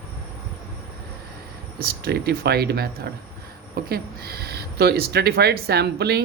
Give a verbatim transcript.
Stratified method. Okay, तो stratified sampling